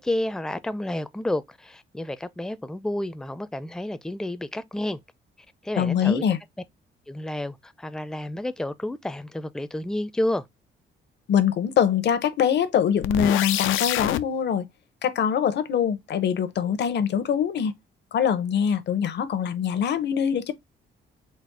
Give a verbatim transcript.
tre hoặc là ở trong lều cũng được. Như vậy các bé vẫn vui mà hổng có cảm thấy là chuyến đi bị cắt ngang. Thế bạn đã Đồng ý thử cho nè. các bé dựng lều hoặc là làm mấy cái chỗ trú tạm từ vật liệu tự nhiên chưa? Mình cũng từng cho các bé tự dựng lều bằng cành cây đã mua rồi. Các con rất là thích luôn, tại vì được tự tay làm chỗ trú nè. Có lần nha, tụi nhỏ còn làm nhà lá mini nữa chứ.